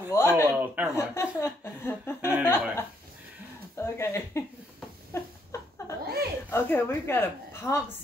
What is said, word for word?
What? Oh, well, never mind. Anyway. Okay. What? Okay, we've got a pump